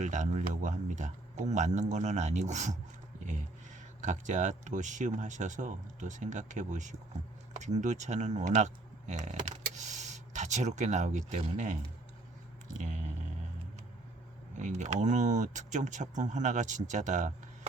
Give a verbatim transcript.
나누려고 합니다. 꼭 맞는 거는 아니고 예, 각자 또 시음 하셔서 또 생각해 보시고, 빙도차는 워낙 예, 다채롭게 나오기 때문에 예, 어느 특정 차품 하나가 진짜다